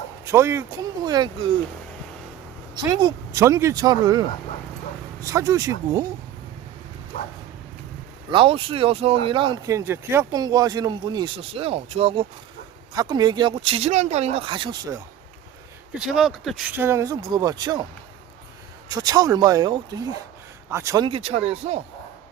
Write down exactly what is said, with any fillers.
저희 콩고에 그 중국 전기차를 사주시고 라오스 여성이랑 이렇게 이제 계약 동거하시는 분이 있었어요. 저하고 가끔 얘기하고 지지난달인가 가셨어요. 제가 그때 주차장에서 물어봤죠. 저 차 얼마예요? 아, 전기차라서